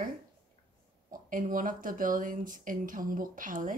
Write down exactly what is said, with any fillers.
in one of the buildings in Gyeongbok Palace.